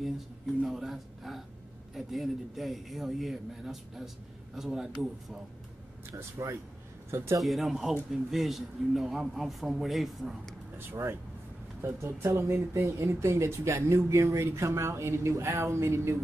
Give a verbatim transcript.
You know, that's that. At the end of the day, hell yeah, man. That's that's that's what I do it for. That's right. So tell give them hope and vision. You know, I'm I'm from where they from. That's right. So, so tell them anything anything that you got new getting ready to come out. Any new album, any new